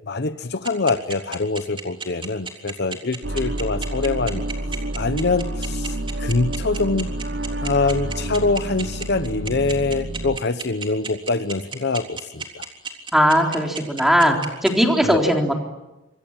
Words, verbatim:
많이 부족한 것 같아요, 다른 곳을 보기에는. 그래서 일주일 동안 서울에만 아니면 근처 좀 한 차로 한 시간 이내로 갈 수 있는 곳까지는 생각하고 있습니다. 아 그러시구나. 지금 미국에서 네. 오시는 건